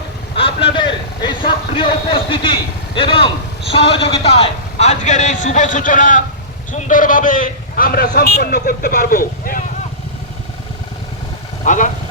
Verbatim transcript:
আপনাদের এই সক্রিয় উপস্থিতি এবং সহযোগিতায় আজকের এই শুভ সূচনা সুন্দরভাবে আমরা সম্পন্ন করতে পারবো।